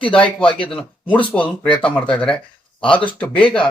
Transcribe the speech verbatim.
ಸ್ಫೂರ್ತಿದಾಯಕವಾಗಿ ಅದನ್ನು ಮೂಡಿಸ್ಬೋದು ಪ್ರಯತ್ನ ಮಾಡ್ತಾ ಇದ್ದಾರೆ. ಆದಷ್ಟು ಬೇಗ